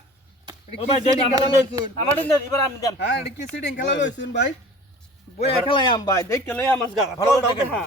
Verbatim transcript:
ও ভাই দেন আমাদের দেন আমাদের দেন এবার আমি দেন হ্যাঁ এটা কি সিটিং খেলা লইছুন ভাই বই খেলাই আম ভাই দেখ খেলাই আমাস গা ভালো দেখা